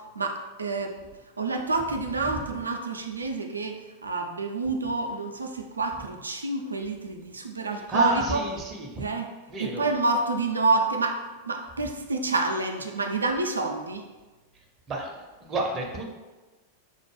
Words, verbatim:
ma eh, ho letto anche di un altro, un altro cinese che ha bevuto non so se quattro o cinque litri di super Ah, alcolico, sì, sì, eh, e poi è vero. morto di notte, ma, ma per ste challenge, ma gli danno i soldi? Ma guarda, il punto.